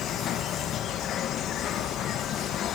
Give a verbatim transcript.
(no speech)